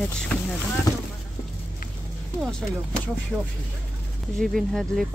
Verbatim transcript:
هاد الشكل هذا. واصلوا شوف شوفي جيبين هاد لي